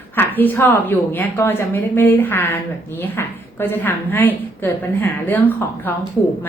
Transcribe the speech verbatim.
ผักที่ชอบอยู่เนี้ยก็จะไม่ได้ไม่ได้ทานแบบนี้ค่ะก็จะทำให้เกิดปัญหาเรื่องของท้องผูก